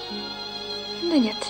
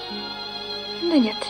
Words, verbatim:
Да нет.